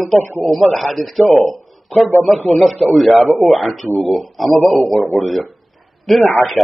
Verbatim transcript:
qofku uu madaxa dhigto oo korba markuu nafta u yaabo uu cantuugo amaba uu qurquriyo dhinaca